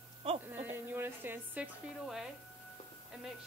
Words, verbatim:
Oh, and then okay. you want to stand six feet away and make sure